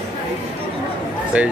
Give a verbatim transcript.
এই